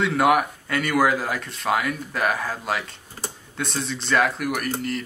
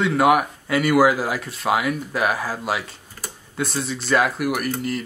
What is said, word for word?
Not anywhere that I could find that had like, this is exactly what you need